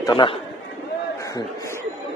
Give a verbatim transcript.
Ito na.